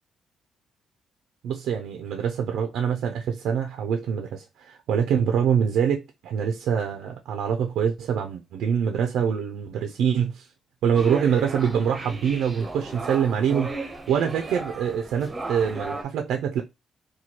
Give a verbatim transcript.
بص يعني المدرسة بالرغم أنا مثلا آخر سنة حولت المدرسة، ولكن بالرغم من ذلك إحنا لسه على علاقة كويسة مع مديرين المدرسة والمدرسين. ولما بنروح المدرسة بيبقى مرحب بينا وبنخش نسلم عليهم. وأنا فاكر آه، سنة آه، ما الحفلة بتاعتنا